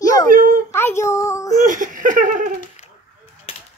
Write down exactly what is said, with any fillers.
Love you. Love you.